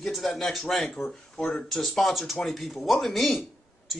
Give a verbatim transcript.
get to that next rank or, or to sponsor twenty people. What do we mean?